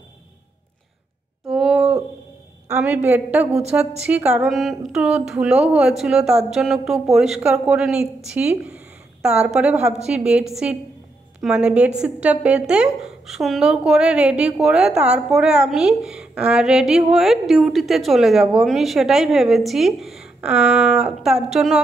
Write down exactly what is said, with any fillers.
তো আমি বেডটা গুছাচ্ছি, কারণ একটু ধুলোও হয়েছিল, তার জন্য একটু পরিষ্কার করে নিচ্ছি। তারপরে ভাবছি বেডশিট মানে বেডশিটটা পেতে সুন্দর করে রেডি করে তারপরে আমি রেডি হয়ে ডিউটিতে চলে যাব, আমি সেটাই ভেবেছি। তার জন্য